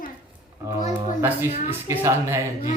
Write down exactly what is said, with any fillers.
दस इसके साथ में है जी